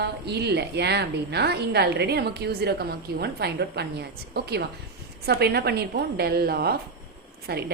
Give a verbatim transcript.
இல்லை. ஏன் அப்படின்னா இங்கே ஆல்ரெடி நம்ம Q zero comma Q one find out பண்ணியாச்சு. ஓகேவா? ஸோ அப்போ என்ன பண்ணியிருப்போம், டெல் ஆஃப் சாரி